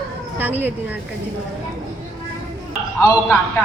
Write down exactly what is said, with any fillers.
चांगली होती नाटकाची.